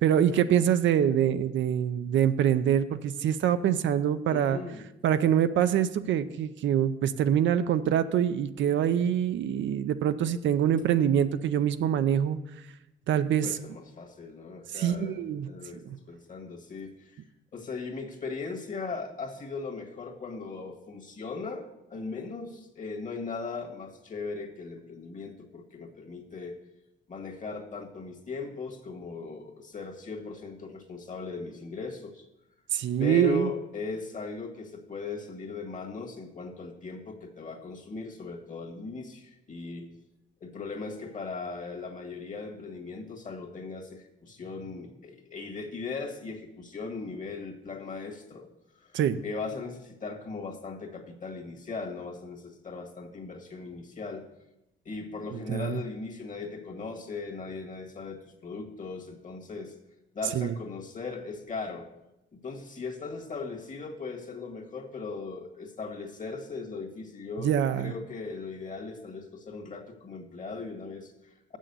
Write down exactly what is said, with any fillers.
Pero, ¿y qué piensas de, de, de, de emprender? Porque sí estaba pensando para, para que no me pase esto, que, que, que, pues termina el contrato y, y quedo ahí, y de pronto si tengo un emprendimiento que yo mismo manejo, tal Puede ser vez más fácil, ¿no? Acá sí, eh, sí, estás pensando, sí. O sea, y mi experiencia ha sido lo mejor cuando funciona, al menos. Eh, no hay nada más chévere que el emprendimiento porque me permite manejar tanto mis tiempos como ser cien por ciento responsable de mis ingresos. sí, Pero es algo que se puede salir de manos en cuanto al tiempo que te va a consumir, sobre todo al inicio. Y el problema es que para la mayoría de emprendimientos, salvo tengas ejecución e e ide- ideas y ejecución nivel plan maestro, eh, sí, vas a necesitar como bastante capital inicial, ¿no? Vas a necesitar bastante inversión inicial. Y por lo general al ya, inicio nadie te conoce, nadie, nadie sabe de tus productos, entonces darse a sí, conocer es caro. Entonces, si estás establecido puede ser lo mejor, pero establecerse es lo difícil. Yo ya. creo que lo ideal es tal vez pasar un rato como empleado y una vez